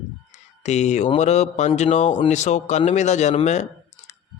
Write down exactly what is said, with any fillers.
ਤੇ ਉਮਰ ਪੰਜ ਨੌ ਉੱਨੀ ਸੌ ਇਕਾਨਵੇਂ ਦਾ ਜਨਮ ਹੈ।